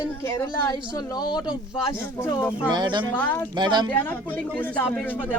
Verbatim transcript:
In Kerala, I saw a lot of vast uh, farmers. Madam, madam, they are not putting this garbage for their